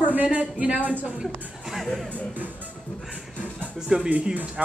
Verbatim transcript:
For a minute, you know, until we... This is going to be a huge